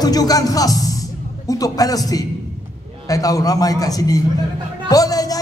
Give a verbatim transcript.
Tujukan khas untuk Palestina. Saya tahu ramai kat sini. Boleh